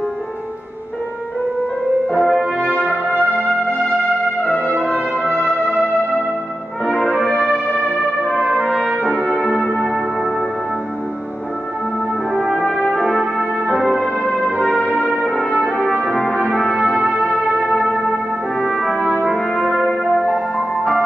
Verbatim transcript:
(no speech)